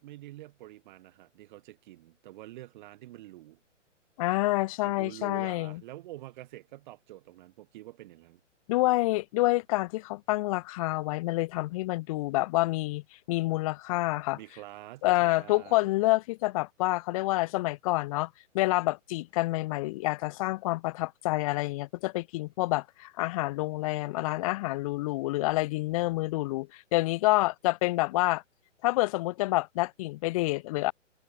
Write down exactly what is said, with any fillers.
ไม่ได้เลือกปริมาณอาหารที่เขาจะกิน แต่ว่าเลือกร้านที่มันหรู อา ใมันดูหชรู่ หรา ๆ แล้ว Omakase ก็ตอบโจทย์ตรงนั้น ผมคิดว่าเป็นอย่างนั้น ด้วย ด้วยการที่เขาตั้งราคาไว้ มันเลยทำให้มันดูแบบว่ามี มีมูลค่าอะค่ะ มี คลาส เอ่ใชอ ทุกคน่ เลือกที่จะแบบว่า เขาเรียกว่าอะไร สมัยก่อนเนาะ เวลาแบบจีบกันใหม่ ๆ อยากจะสร้างความประทับใจ อะไรอย่างเงี้ย ก็จะไปกินพวกแบบอาหารโรงแรม ร้านอาหารหรู ๆ หรืออะไร ดินเนอร์มื้อหรู ๆ เดี๋ยวนี้ก็จะเป็นแบบว่า ถ้าเผื่อสมมุติจะแบบนัดหญิงไปเดต หรือ